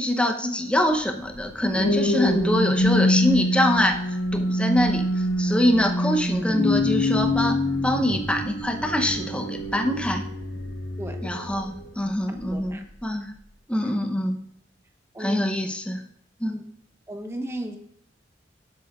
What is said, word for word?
知道自己要什么的，可能就是很多有时候有心理障碍堵在那里，所以呢 coaching 更多就是说帮帮你把那块大石头给搬开。对，然后嗯哼嗯哼哇嗯嗯嗯很有意思。嗯，我们今天